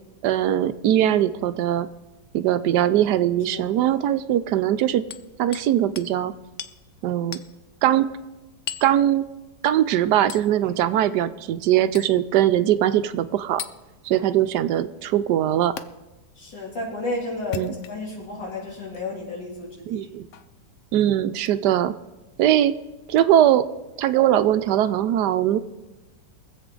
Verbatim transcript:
嗯、医院里头的一个比较厉害的医生，然后他是可能就是他的性格比较嗯刚刚刚直吧，就是那种讲话也比较直接，就是跟人际关系处的不好，所以他就选择出国了。是在国内真的人际关系处不好，那就是没有你的立足之地。嗯，是的，所以之后他给我老公调的很好，我们